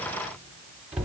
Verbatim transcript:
(no speech)